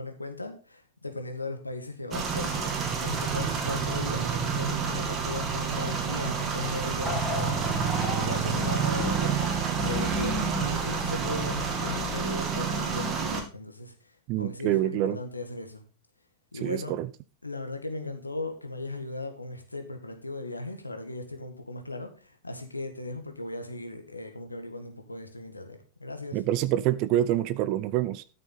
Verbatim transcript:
en cuenta dependiendo de los países que van. Increíble, claro. Es importante hacer eso. Y Sí, es bueno, correcto. la verdad que me encantó que me hayas ayudado con este preparativo de viajes. La verdad que ya estoy como un poco más claro. Así que te dejo porque voy a seguir eh, como que averiguando un poco de esto en internet. Me Gracias. parece perfecto. Cuídate mucho, Carlos. Nos vemos.